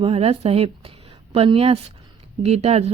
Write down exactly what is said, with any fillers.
મહારાજ સાહેબ પન્યાસ ગીતા